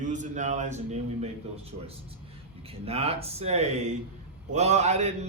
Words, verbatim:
use the knowledge and then we make those choices. You cannot say, well, I didn't